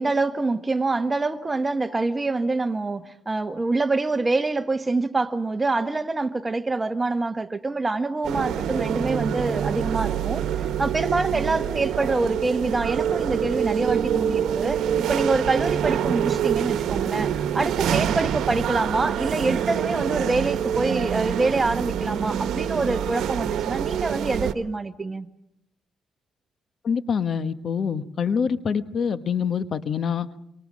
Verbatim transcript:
எந்த அளவுக்கு முக்கியமோ, அந்த அளவுக்கு வந்து அந்த கல்விய வந்து நம்மோ அ உள்ளபடியே ஒரு வேலையில போய் செஞ்சு பார்க்கும்போது, அதுலருந்து நமக்கு கிடைக்கிற வருமானமாக இருக்கட்டும், இல்ல அனுபவமா இருக்கட்டும் ரெண்டுமே வந்து அதிகமா இருக்கும். அ பெரும்பாலும் எல்லாருக்கும் ஏற்படுற ஒரு கேள்வி தான். எனக்கும் இந்த கேள்வி நெறைய வாட்டி தோணியிருக்கு. இப்ப நீங்க ஒரு கல்லூரி படிப்பு முடிச்சுட்டீங்கன்னு வச்சுக்கோங்களேன். அடுத்து மேற்படிப்பு படிக்கலாமா? இல்ல எடுத்ததுமே வந்து ஒரு வேலைக்கு போய் அ வேலைய ஆரம்பிக்கலாமா? அப்படின்னு ஒரு குழப்பம் வந்துச்சுன்னா, நீங்க வந்து எத தீர்மானிப்பீங்க? கண்டிப்பாங்க. இப்போ கல்லூரி படிப்பு அப்படிங்கும்போது பார்த்தீங்கன்னா